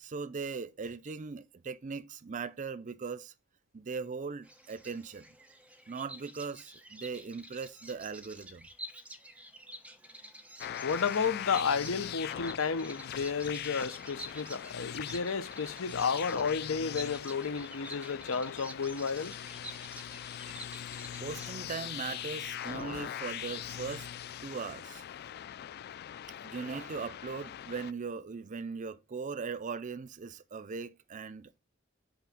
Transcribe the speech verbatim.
So the editing techniques matter because they hold attention, not because they impress the algorithm. What about the ideal posting time? If there is a specific, is there a specific hour or day when uploading increases the chance of going viral? Posting time matters only for the first two hours. You need to upload when your when your core audience is awake and